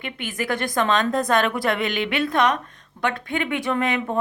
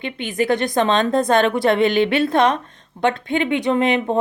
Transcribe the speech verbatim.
कि पिज़्ज़े का जो सामान था सारा कुछ अवेलेबल था, बट फिर भी जो मैं बहुत